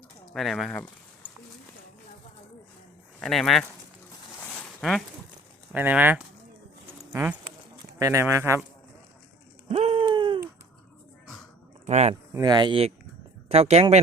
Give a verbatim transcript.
ไปไหนมาครับไปไหนมาฮะไปไหนมาฮะไปไหนมาครับมาเหนื่อยอีกเท่าแก๊งไป